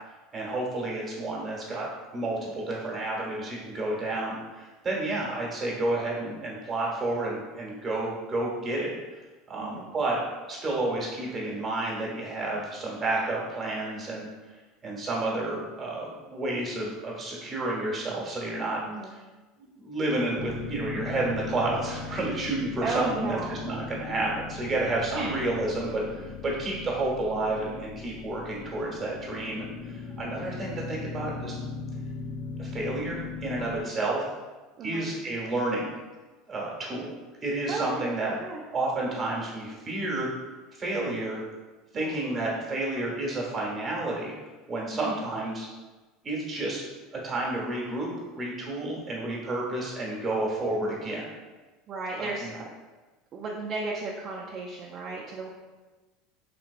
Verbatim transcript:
and hopefully it's one that's got multiple different avenues you can go down, then yeah, I'd say go ahead and, and plot forward and, and go go get it. Um, but still always keeping in mind that you have some backup plans and and some other uh, ways of, of securing yourself so you're not Mhm. living in with you know your head in the clouds, really shooting for Oh, something that's yeah. just not going to happen. So you got to have some realism, but but keep the hope alive and, and keep working towards that dream. And another thing to think about is failure in and of itself is Mhm. a learning uh, tool. It is something Okay, that alright. oftentimes we fear failure, thinking that failure is a finality, when Mhm. sometimes it's just a time to regroup, retool, and repurpose and go forward again. Right, there's Um, like negative connotation, right, to the